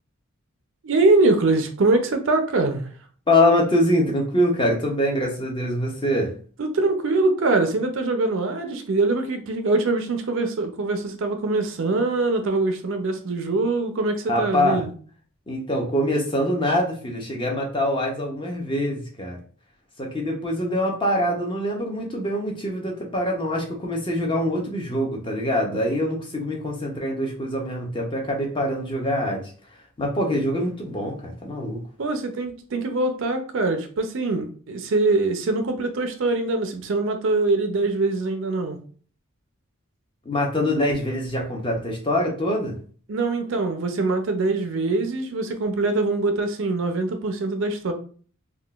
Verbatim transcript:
E aí, Nicolas, como é que você tá, cara? Fala, Matheusinho, tranquilo, cara? Tô bem, graças a Deus. E você? Tudo tranquilo, cara. Você ainda tá jogando Hades? Eu lembro que, que a última vez que a gente conversou, conversou, você tava começando, tava gostando a beça do jogo. Como é que você tá Rapá, nele? então, começando nada, filho. Eu cheguei a matar o Hades algumas vezes, cara. Só que depois eu dei uma parada. Eu não lembro muito bem o motivo de eu ter parado, não. Acho que eu comecei a jogar um outro jogo, tá ligado? Aí eu não consigo me concentrar em duas coisas ao mesmo tempo e acabei parando de jogar Hades. Mas, pô, aquele jogo é muito bom, cara. Tá maluco. Pô, você tem, tem que voltar, cara. Tipo assim, você, você não completou a história ainda, não. Você não matou ele dez vezes ainda, não. Matando dez vezes já completa a história toda? Não, então, você mata dez vezes, você completa, vamos botar assim, noventa por cento da história.